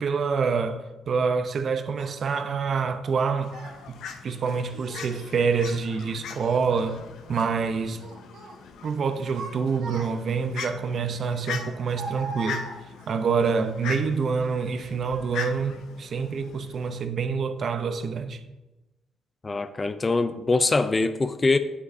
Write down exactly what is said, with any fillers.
pela, pela cidade começar a atuar, principalmente por ser férias de, de escola, mas por volta de outubro, novembro, já começa a ser um pouco mais tranquilo. Agora, meio do ano e final do ano, sempre costuma ser bem lotado a cidade. Ah, cara, então é bom saber, porque